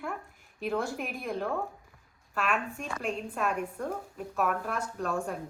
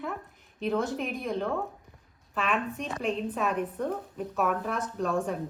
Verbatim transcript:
ఈరోజు వీడియోలో fancy plain saris with contrast blouse అండి.